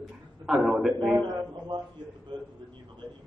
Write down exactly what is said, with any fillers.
I don't know what that means.